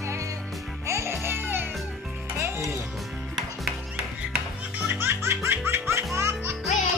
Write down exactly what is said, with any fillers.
Eh.